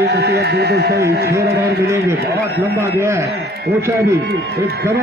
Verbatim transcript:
बिल्कुल सही छह रन और मिलेंगे। बहुत लंबा गया है, ऊंचा भी एक